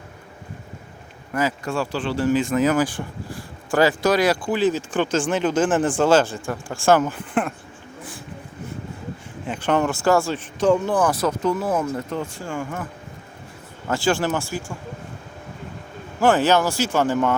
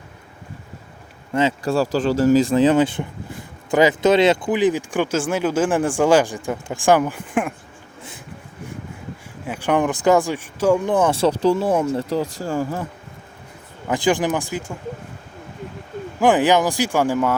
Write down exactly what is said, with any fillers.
Як казав теж один мій знайомий, що траєкторія кулі від крутизни людини не залежить. Так само, якщо вам розказують, що то в нас автономне, то це, ага. А чого ж нема світла? Ну, явно світла нема.